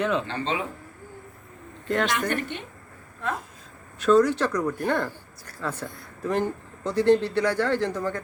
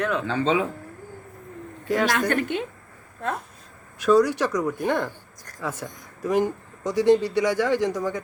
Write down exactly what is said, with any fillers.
নাম বলো। কে আসছে? সৌরিক চক্রবর্তী না? আচ্ছা, তুমি প্রতিদিন বিদ্যালয়ে যাও, এই জন্য তোমাকে